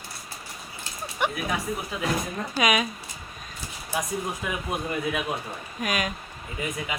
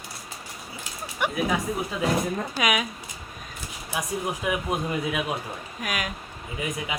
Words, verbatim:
এই যে কাশির গোশটা দেখছেন না? হ্যাঁ, কাশির গোশটারে প্রথমে যেটা করতে হয়, হ্যাঁ, এটা হচ্ছে